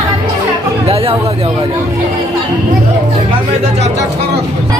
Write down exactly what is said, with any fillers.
जा जाओगा जाओगा जाओगा